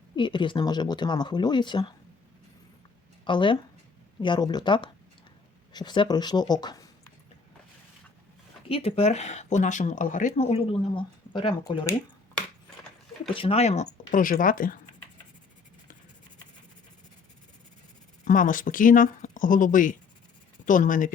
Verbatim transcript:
І різне може бути, мама хвилюється. Але я роблю так, щоб все пройшло ок. І тепер по нашому алгоритму улюбленому беремо кольори і починаємо проживати. Мама спокійна, голубий тон в мене